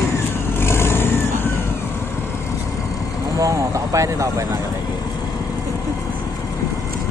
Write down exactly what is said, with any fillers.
Ngomong, tak apa ini tak apa lagi.